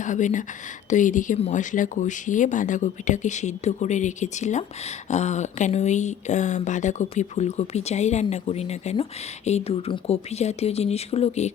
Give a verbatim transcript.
হবে না। তো এদিকে মশলা কষিয়ে বাঁধাকপিটাকে সিদ্ধ করে রেখেছিলাম, কেন এই বাঁধাকপি ফুলকপি যাই রান্না করি না কেন এই দু কপি জাতীয় জিনিসগুলোকে